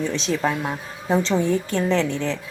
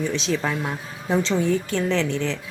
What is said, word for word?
မြို့အရှိပိုင်းမှာလုံခြုံရေးကင်းလှည့်နေတဲ့